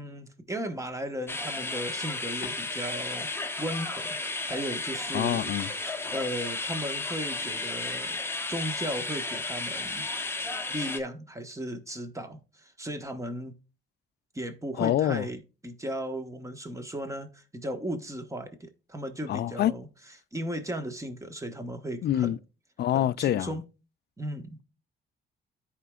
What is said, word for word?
因为马来人他们的性格也比较温和，还有就是，哦嗯呃，他们会觉得宗教会给他们力量还是指导，所以他们也不会太哦比较，我们怎么说呢？比较物质化一点，他们就比哦，哎，较因为这样的性格，所以他们会很嗯，哦，很这样，轻松。嗯。